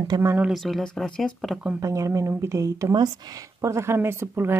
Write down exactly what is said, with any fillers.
De antemano les doy las gracias por acompañarme en un videito más, por dejarme su pulgar